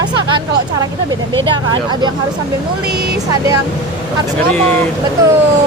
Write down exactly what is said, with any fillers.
Rasa kan kalau cara kita beda-beda kan, ya, ada yang harus sambil nulis, ada yang harus ngomong, betul.